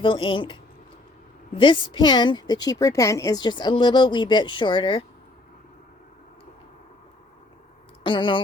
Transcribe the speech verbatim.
ink. This pen, the cheaper pen, is just a little wee bit shorter. I don't know.